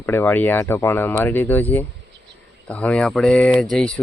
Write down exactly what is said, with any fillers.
આપણે વાડીએ આંટો પણ મારી લીધો છે, તો હવે આપણે જઈશું